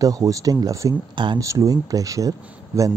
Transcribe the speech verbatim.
the hosting luffing and slewing pressure when